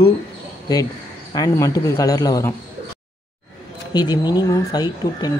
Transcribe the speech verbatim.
blue, red and multiple color la varum. இது minimum five to ten